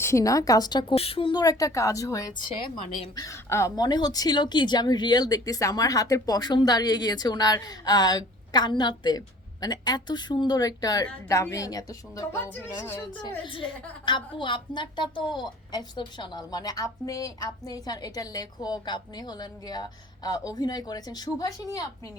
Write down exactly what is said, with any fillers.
না কাজটা খুব সুন্দর একটা কাজ হয়েছে, মানে মনে হচ্ছিল কি যে আমি রিয়েল দেখতেছি, আমার হাতের পশম দাঁড়িয়ে গিয়েছে ওনার কান্নাতে, মানে এত সুন্দর একটা ডাবিং, এত সুন্দর একটা অভিনয় হয়েছে। আপু আপনারটা তো এক্সেপশনাল, মানে আপনি আপনি এখানে এটা লেখক, আপনি হলেন গিয়া অভিনয় করেছেন, সুভাষিনী আপনি